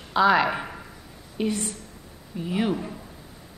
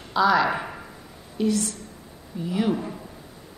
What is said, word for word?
I is you.